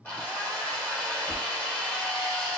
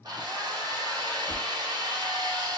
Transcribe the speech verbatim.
(no speech)